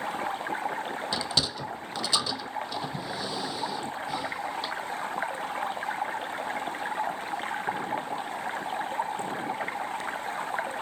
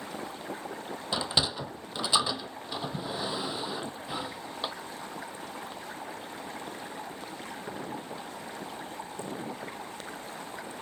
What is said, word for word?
(no speech)